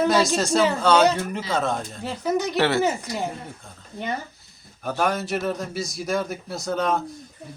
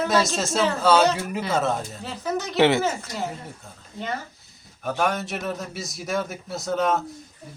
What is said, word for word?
Ben istesem aa, günlük arar yani. Dersen de gitmez evet. yani. Günlük arar. Ya. Ha, daha öncelerden biz giderdik mesela